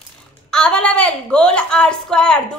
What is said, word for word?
A va la L, goal R square.